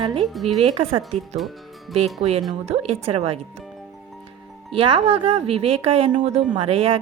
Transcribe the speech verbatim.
ಅಲ್ಲಿ ವಿವೇಕ ಸತ್ತಿತ್ತು, ಬೇಕು ಎನ್ನುವುದು ಎಚ್ಚರವಾಗಿತ್ತು. ಯಾವಾಗ ವಿವೇಕ ಎನ್ನುವುದು ಮರೆಯಾಗಿ